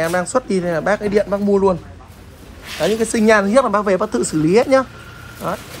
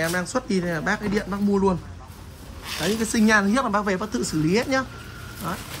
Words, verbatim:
Em đang xuất đi nên là bác ấy điện bác mua luôn. Đấy, những cái sinh nhan hiếc là bác về bác tự xử lý hết nhá. Đấy.